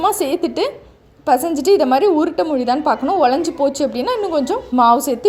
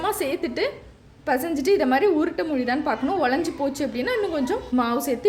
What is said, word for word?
சேர்த்துட்டு பசைஞ்சிட்டு இதை மாதிரி உருட்ட முடியுதான்னு பார்க்கணும். உடஞ்சி போச்சு அப்படின்னா இன்னும் கொஞ்சம் மாவு சேர்த்து